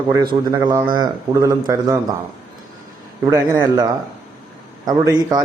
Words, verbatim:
കുറേ സൂചനകളാണ് കൂടുതലും തരുന്നതെന്നാണ്. ഇവിടെ അങ്ങനെയല്ല. അവരുടെ ഈ